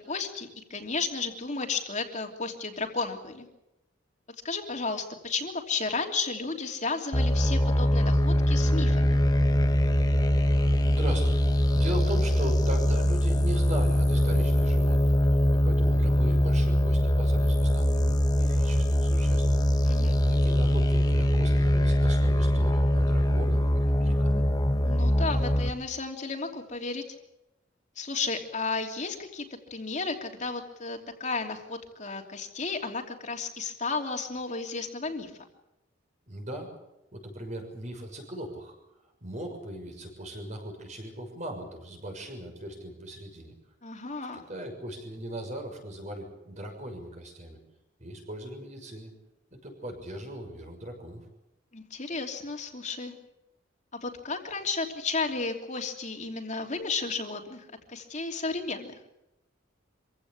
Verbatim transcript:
кости и, конечно же, думает, что это кости дракона были. Вот скажи, пожалуйста, почему вообще раньше люди связывали все подобные находки с мифами? Здравствуйте. Дело в том, что тогда люди не знали о доисторических животных, поэтому для более больших кости казались восстановленными мифическими существами. Мгм. Такие находки легко становились основой истории о драконах и великанах. Ну да, в это я на самом деле могу поверить. Слушай, а есть какие-то примеры, когда вот э, такая находка костей, она как раз и стала основой известного мифа? Да, вот, например, миф о циклопах мог появиться после находки черепов мамонтов с большими отверстиями посередине. В Ага. Китае кости динозавров называли драконьими костями и использовали в медицине. Это поддерживало веру в драконов. Интересно, слушай. А вот как раньше отличали кости именно вымерших животных от костей современных?